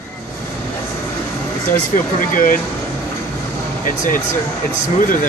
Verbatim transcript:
It does feel pretty good. It's it's it's smoother than